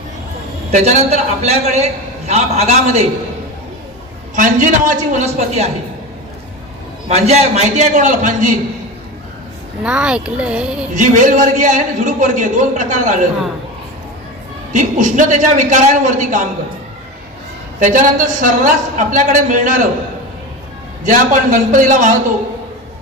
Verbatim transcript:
त्याच्यानंतर आपल्याकडे ह्या भागामध्ये फांजी नावाची वनस्पती आहे. म्हणजे माहिती आहे कोणाला फांजी? ना ऐकले. जी वेलवर्गीय आहे आणि झुडूपवर्गीय दोन प्रकार आढळतात. ती उष्णतेच्या विकारांवरती काम करते. त्याच्यानंतर सर्रास आपल्याकडे मिळणारं जे आपण गणपतीला वाहतो